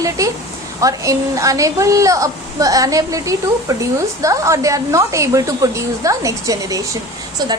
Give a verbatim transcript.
or in unable uh, inability to produce the or they are not able to produce the next generation. So that